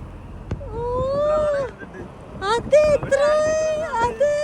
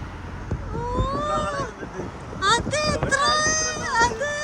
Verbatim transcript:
അതെ എത്ര